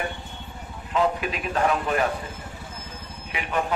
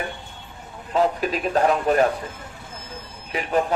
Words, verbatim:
সংস্কৃতিকে ধারণ করে আছে। শিল্প